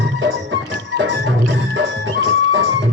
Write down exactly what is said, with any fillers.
(no speech)